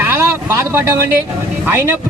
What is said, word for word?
చాలా బాధపడ్డామండి. అయినప్పుడు